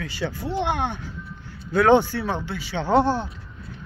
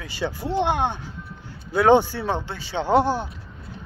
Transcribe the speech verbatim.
שבוע ולא עושים הרבה שעות